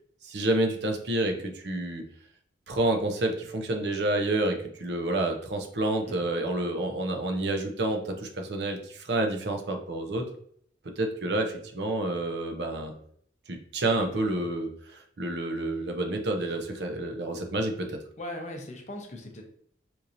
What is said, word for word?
Si jamais tu t'inspires et que tu prends un concept qui fonctionne déjà ailleurs et que tu le voilà, transplantes, heu, en le en en en y ajoutant ta touche personnelle qui fera la différence par rapport aux autres, peut-être que là, effectivement, heu, ben, tu tiens un peu le le le le la bonne méthode et le secret la recette magique peut-être. Ouais, ouais, c'est je pense que c'est peut-être